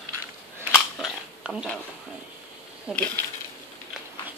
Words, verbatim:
깜짝 놀랐어요. 여기